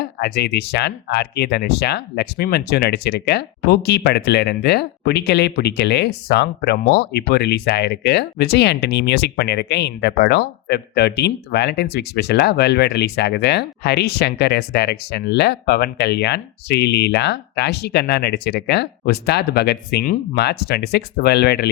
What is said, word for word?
Ajay Dishan, RK தனுஷா, லக்ஷ்மி மஞ்சு நடிச்சிருக்க பூக்கி படத்துல இருந்து பிடிக்கலே பிடிக்கலே song promo இப்போ ரிலீஸ் ஆயிருக்கு. விஜய் ஆண்டனி மியூசிக் பண்ணிருக்க இந்த படம் ஃபெப்ரவரி தேர்ட்டீன்த் வேலண்டைன்ஸ் வீக் ஸ்பெஷலா வேர்ல்ட் வைட் ரிலீஸ் ஆகுது. ஹரிஷ் சங்கர் எஸ் டைரக்ஷன்ல பவன் கல்யாண், ஸ்ரீலீலா, ராஷி கண்ணா நடிச்சிருக்க Ustad Bhagat Singh March twenty sixth world wide